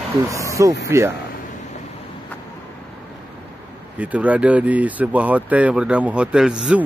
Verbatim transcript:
to Sofia. Kita berada di sebuah hotel yang bernama Hotel Zoo.